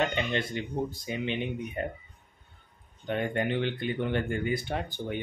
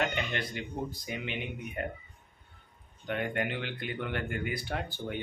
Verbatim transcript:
and has reboot, same meaning we have. Guys, when we will click on the restart, so